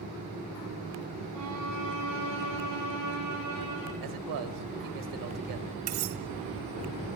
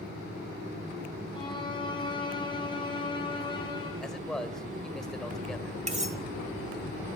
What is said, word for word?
As it was, he missed it altogether.